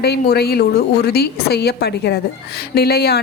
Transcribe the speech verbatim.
நடைமுறையில் உறுதி செய்யப்படுகிறது. நிலையான